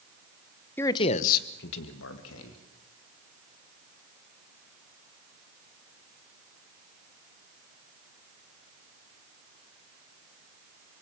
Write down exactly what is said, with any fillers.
"Here it is," continued Barbicane.